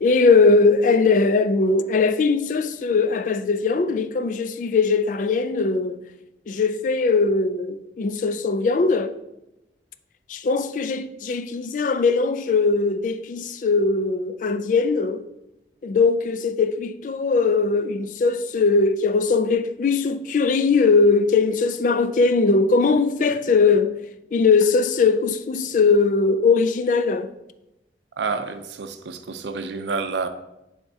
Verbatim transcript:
Et euh, elle, elle, elle a fait une sauce à base de viande, mais comme je suis végétarienne, euh, je fais euh, une sauce en viande. Je pense que j'ai utilisé un mélange d'épices euh, indiennes, donc c'était plutôt euh, une sauce euh, qui ressemblait plus au curry euh, qu'à une sauce marocaine. Donc comment vous faites euh, une sauce couscous euh, originale? Ah, une sauce couscous originale là.